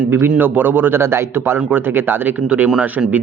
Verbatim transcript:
বিভিন্ন বড় বড় যারা দায়িত্ব পালন করে থাকে তাদের কিন্তু রেমুনারেশন